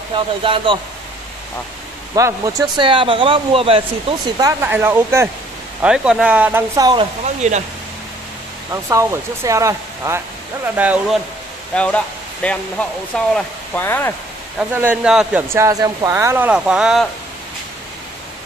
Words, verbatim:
theo thời gian rồi. À. Vâng, một chiếc xe mà các bác mua về xì tút xì tát lại là ok. Đấy, còn à, đằng sau này các bác nhìn này, đằng sau của chiếc xe đây. Đấy, rất là đều luôn, đều đặn. Đèn hậu sau này, khóa này. Em sẽ lên uh, kiểm tra xem khóa nó là khóa